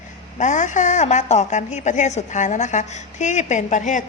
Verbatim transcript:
มาค่ะมาต่อกันที่ประเทศสุดท้ายแล้วนะคะที่เป็นประเทศ